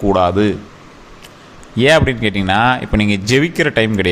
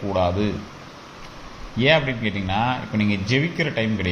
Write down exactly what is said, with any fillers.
கூடாது. ஏன் அப்படின்னு கேட்டிங்கன்னா, இப்போ நீங்கள் ஜெபிக்கிற டைம் கிடையாது.